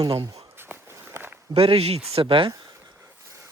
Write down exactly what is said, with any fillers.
Бережіть себе,